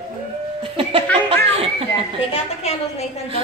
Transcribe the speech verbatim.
Yeah, take out the candles, Nathan. Don't